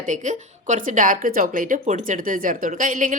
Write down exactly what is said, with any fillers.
ത്തേക്ക് കുറച്ച് dark chocolate പൊടിച്ചെടുത്ത് ചേർത്ത് കൊടുക്കുക. ഇല്ലെങ്കിൽ